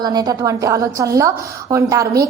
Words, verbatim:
అనేటటువంటి ఆలోచనలో ఉంటారు. మీకు